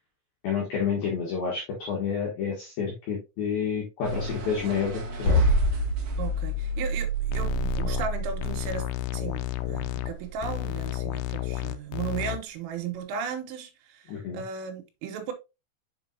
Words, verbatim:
Eu não te quero mentir, mas eu acho que a Polónia é cerca de quatro ou cinco vezes maior do que Portugal. Ok. Eu eu eu gostava então de conhecer, assim, a capital e assim aqueles, eh, monumentos mais importantes, Uhum. hã, e depois